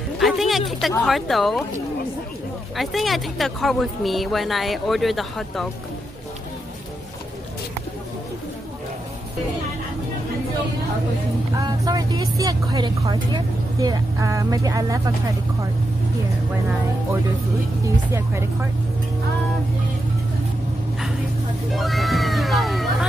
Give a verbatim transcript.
I think I take the card though. I think I take the card with me when I order the hot dog. Uh, sorry, do you see a credit card here? Yeah, uh, maybe I left a credit card here when I ordered food. Do you see a credit card? Uh,